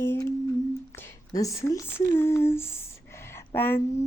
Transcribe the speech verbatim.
Nasılsınız? Ben